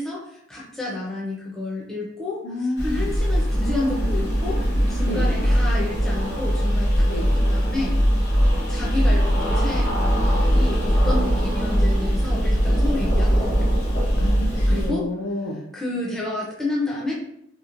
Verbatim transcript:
그래서 각자 나란히 그걸 읽고 한 한 시간에서 두 시간 정도 읽고 중간에 다 읽지 않고 중간에 딱 읽은 다음에 자기가 읽은 책이 어떤 느낌이었는지에 대해서 일단 서로 얘기하고 그리고 그 대화가 끝난 다음에